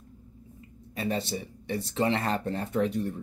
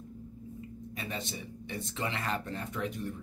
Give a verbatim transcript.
And that's it. It's gonna happen after I do the